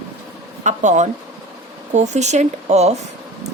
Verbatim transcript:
upon coefficient of